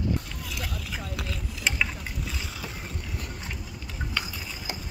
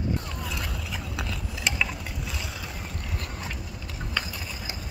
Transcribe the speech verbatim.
(no speech)